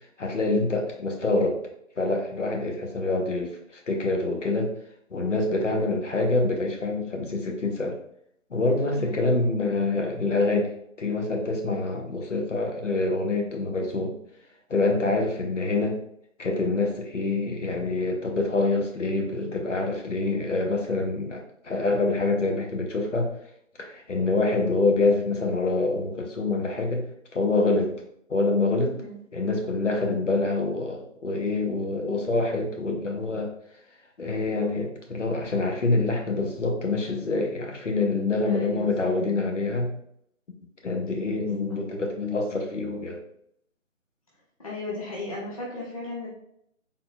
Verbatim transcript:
هتلاقي ان انت مستغرب. فلا، الواحد اساسا بيقعد يفتكر وكده، والناس بتعمل الحاجة بتعيش فعلا خمسين ستين سنة. وبرضه نفس الكلام آه، الأغاني، تيجي مثلا تسمع موسيقى آه، أغنية أم كلثوم، تبقى أنت عارف إن هنا كانت الناس إيه يعني، طب بتهيص ليه، بتبقى عارف ليه. آه، مثلا أغلب الحاجات زي ما إحنا بنشوفها، إن واحد وهو بيعزف مثلا ورا أم كلثوم ولا حاجة، فهو غلط. هو لما غلط الناس كلها خدت بالها و... وإيه و- وصاحت، واللي هو إيه يعني، اللي هو عشان عارفين اللحن بالظبط ماشي ازاي، عارفين النغمة اللي هم ايوه صح. متعودين عليها قد ايه صح. بت- بت- بتأثر فيهم يعني. ايوه دي حقيقة، انا فاكرة فعلا